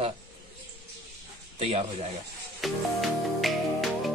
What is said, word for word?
तैयार हो जाएगा।